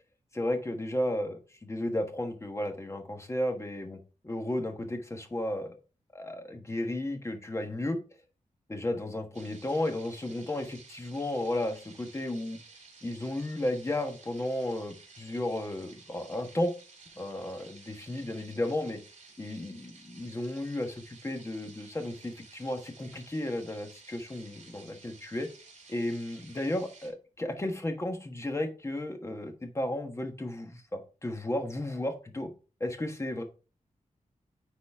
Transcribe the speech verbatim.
C'est vrai que déjà, heu, je suis désolé d'apprendre que voilà, tu as eu un cancer, mais bon, heureux d'un côté que ça soit, heu, guéri, que tu ailles mieux. Déjà dans un premier temps et dans un second temps, effectivement, voilà, ce côté où ils ont eu la garde pendant, heu, plusieurs, heu, un un temps, heu, défini bien évidemment, mais ils ils ont eu à s'occuper de de ça, donc c'est effectivement assez compliqué, heu, dans la situation où dans laquelle tu es. Et mmh, d'ailleurs, heu, qu à quelle fréquence tu dirais que, heu, tes parents veulent te v enfin te voir, vous voir plutôt? Est-ce que c'est vrai?